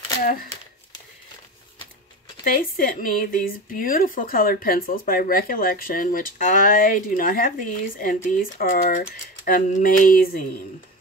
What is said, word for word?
Uh, they sent me these beautiful colored pencils by Recollection, which I do not have these, and these are amazing.